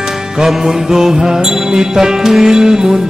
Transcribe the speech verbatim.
Kamunduhan itakwil mo